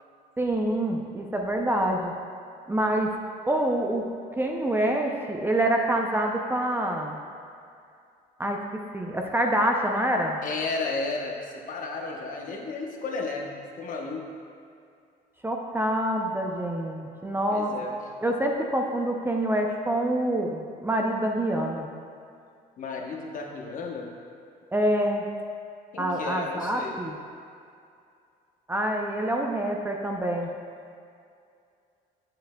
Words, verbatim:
Sim, isso é verdade. Mas o, o Kanye West, ele era casado com a. Ai, esqueci. As Kardashian, não era? Era, era. Separaram já. E ele, ele ficou lelé, ficou maluco. Chocada, gente. Pois Nossa. é. Eu sempre confundo o Kanye West com o marido da Rihanna. Marido da Rihanna? É. Quem A, que a é? Não Zap. sei. Ai, ele é um rapper também.